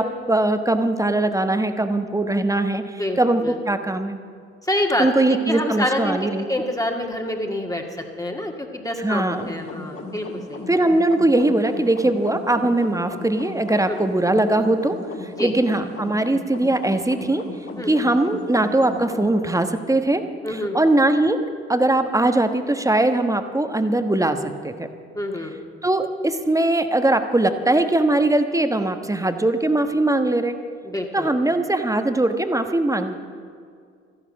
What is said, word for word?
प कब हम ताला लगाना है, कब हमको रहना है, कब बिल्कुल, हमको क्या बिल्कुल। काम है। सही बात उनको है, ये देखिए चीज़ें हम समझ सारा तो आ दिन नहीं रही किसी के थी। इंतज़ार में घर में भी नहीं बैठ सकते हैं ना, क्योंकि दस काम होते हैं। हाँ। हाँ, बिल्कुल सही फिर बात है। हमने उनको यही बोला कि देखिए बुआ आप हमें माफ़ करिए अगर हुँ, आपको बुरा लगा हो तो, जी। लेकिन हाँ, हमारी स्थितियाँ ऐसी थीं हुँ, कि हम ना तो आपका फ़ोन उठा सकते थे हुँ, हुँ, और ना ही अगर आप आ जाती तो शायद हम आपको अंदर बुला सकते थे। हुँ, हुँ। तो इसमें अगर आपको लगता है कि हमारी गलती है तो हम आपसे हाथ जोड़ के माफ़ी माँग ले रहे हैं। तो बिल्कुल। हमने उनसे हाथ जोड़ के माफ़ी माँगी।